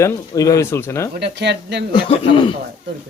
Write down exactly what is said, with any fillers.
ওইভাবে চলছে না, ওটা খেয়ার দেন একটা খাবার খাওয়ায় তোর